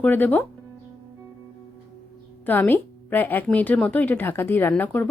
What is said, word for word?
করে দেব। তো আমি প্রায় এক মিনিটের মতো এটা ঢাকা দিয়ে রান্না করব।